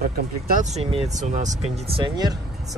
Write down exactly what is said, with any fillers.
Про комплектацию имеется у нас кондиционер,